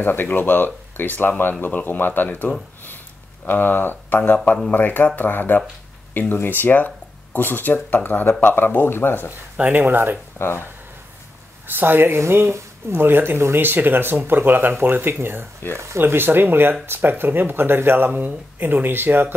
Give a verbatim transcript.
Sate global keislaman, global keumatan itu uh, tanggapan mereka terhadap Indonesia, khususnya terhadap Pak Prabowo gimana, Sir? Nah, ini menarik. Uh. Saya ini melihat Indonesia dengan semua pergolakan politiknya, yeah. lebih sering melihat spektrumnya bukan dari dalam Indonesia ke